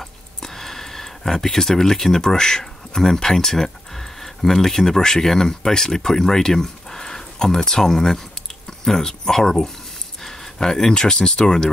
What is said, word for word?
uh, because they were licking the brush and then painting it, and then licking the brush again, and basically putting radium on their tongue, and then you know, it was horrible. Uh, interesting story.